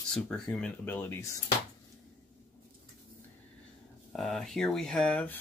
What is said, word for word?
superhuman abilities. Uh, here we have